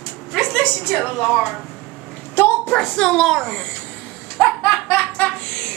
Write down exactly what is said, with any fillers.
Just listen to the alarm. Don't press the alarm.